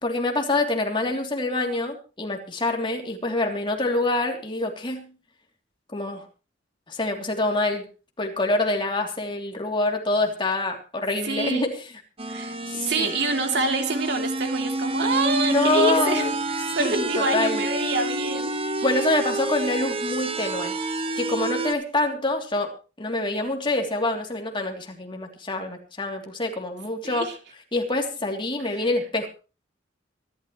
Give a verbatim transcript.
Porque me ha pasado de tener mala luz en el baño y maquillarme y después verme en otro lugar y digo, ¿qué? Como, no sé, me puse todo mal. El color de la base, el rubor, todo está horrible. Sí, sí, y uno sale y se mira un espejo y es como, ¡ay, no, qué hice! Pero en mi baño me veía bien. Bueno, eso me pasó con una luz muy tenue. Que como no te ves tanto, yo no me veía mucho y decía, wow, no se me nota el maquillaje. Y me maquillaba, me maquillaba, me puse como mucho. Sí. Y después salí y me vi en el espejo.